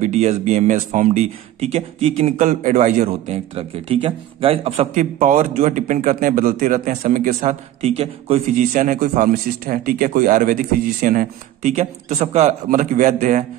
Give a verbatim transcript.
PTS, BMS, form D, ठीक है। तो ये क्लिनिकल एडवाइजर होते हैं एक तरह के, ठीक है गाइस। अब सबके पावर जो है डिपेंड करते हैं, बदलते रहते हैं समय के साथ, ठीक है। कोई फिजिशियन है, कोई फार्मासिस्ट है, ठीक है, कोई आयुर्वेदिक फिजिशियन है, ठीक है। तो सबका मतलब कि वैद्य है,